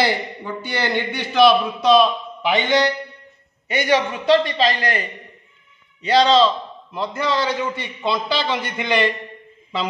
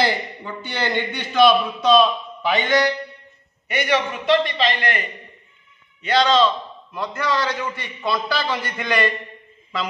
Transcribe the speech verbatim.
गोटे निर्दिष्ट वृत्त पाइले ये जो वृत्तटी पाइले यार मध्य भाग जो कंटा गंजी थिले